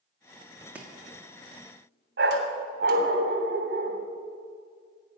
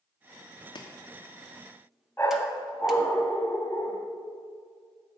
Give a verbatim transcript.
(no speech)